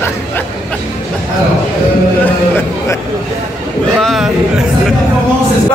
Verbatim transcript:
Wah.